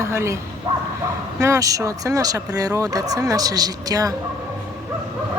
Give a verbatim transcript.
взагалі. Ну а що? Це наша природа, це наше життя.